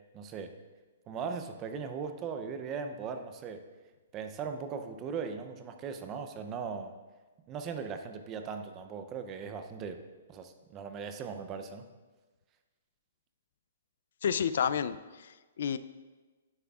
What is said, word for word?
no sé, como darse sus pequeños gustos, vivir bien, poder, no sé, pensar un poco a futuro y no mucho más que eso, ¿no? O sea, no, no siento que la gente pida tanto tampoco, creo que es bastante, o sea, nos lo merecemos, me parece, ¿no? Sí, sí, también.